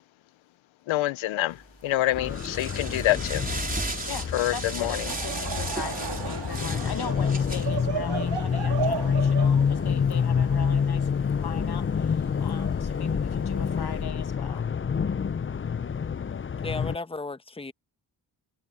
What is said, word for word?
no one's in them. You know what I mean? So you can do that too. Yeah, for the morning. I know Wednesday is really kind of generational because they, they have a really nice lineup. Um, so maybe we can do a Friday as well. Yeah, whatever works for you.